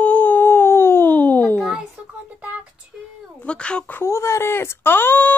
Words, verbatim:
Oh! But guys, look on the back too. Look how cool that is. Oh!